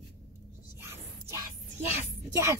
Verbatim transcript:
Yes, yes, yes, yes.